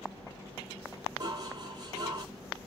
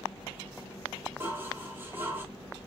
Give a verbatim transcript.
(no speech)